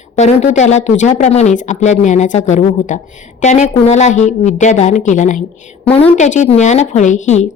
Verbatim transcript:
परंतु त्याला तुझ्याप्रमाणेच आपल्या ज्ञानाचा गर्व होता. त्याने कुणालाही विद्यादान केलं नाही, म्हणून त्याची ज्ञानफळे ही